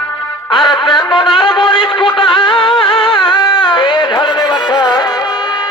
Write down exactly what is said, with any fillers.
আর তেমন আর মরিচ কোটা